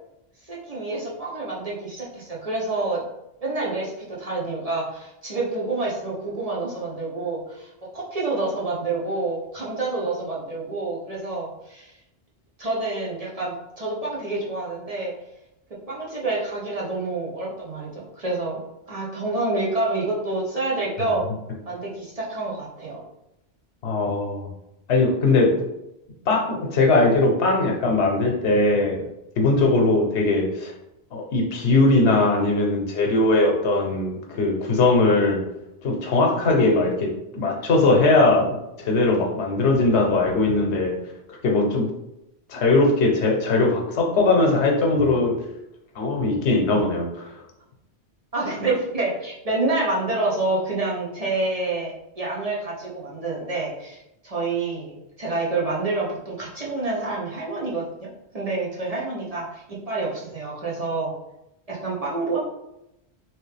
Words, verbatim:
쓰기 위해서 빵을 만들기 시작했어요. 그래서 맨날 레시피도 다른 이유가 집에 고구마 있으면 고구마 넣어서 만들고 뭐 커피도 넣어서 만들고 감자도 넣어서 만들고 그래서 저는 약간 저도 빵 되게 좋아하는데 그 빵집에 가기가 너무 어렵단 말이죠. 그래서 아 건강 밀가루 이것도 써야 될 겸 만들기 시작한 것 같아요. 어, 아니, 근데 빵, 제가 알기로 빵 약간 만들 때 기본적으로 되게 어, 이 비율이나 아니면 재료의 어떤 그 구성을 좀 정확하게 막 이렇게 맞춰서 해야 제대로 막 만들어진다고 알고 있는데 그렇게 뭐 좀 자유롭게 재, 재료 막 섞어가면서 할 정도로 경험이 있긴 있나 보네요. 아 근데 그게 맨날 만들어서 그냥 제 양을 가지고 만드는데 저희 제가 이걸 만들면 보통 같이 먹는 사람이 할머니거든요. 근데 저희 할머니가 이빨이 없으세요. 그래서 약간 빵